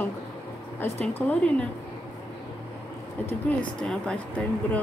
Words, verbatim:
Mas tem que colorir, né? É tipo isso, tem a parte que tá em branco.